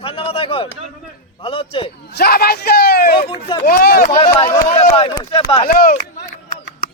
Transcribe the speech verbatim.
ঠান্ডা মাথায় কর, ভালো হচ্ছে। শাবাশ রে, ও গুড স্যার, ও ভালো ভাই, ভালো ভাই, ভালো